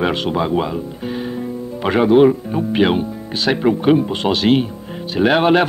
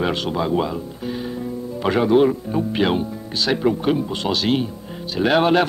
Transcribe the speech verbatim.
verso bagual. Pajador é o peão que sai para o campo sozinho, se leva, leva